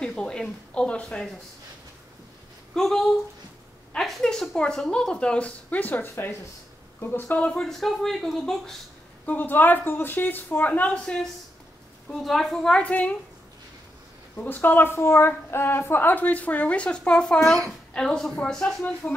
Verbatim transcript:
people in all those phases. Google actually supports a lot of those research phases. Google Scholar for discovery, Google Books, Google Drive, Google Sheets for analysis, Google Drive for writing, Google Scholar for, uh, for outreach for your research profile, and also for assessment for